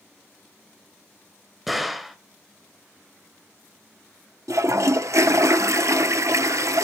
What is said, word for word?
(no speech)